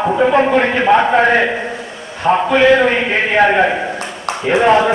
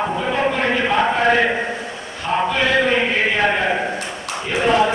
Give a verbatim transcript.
కుటుంబం గురించి మాట్లాడే హక్కు లేదు ఈ కేటీఆర్ గారు. ఏదో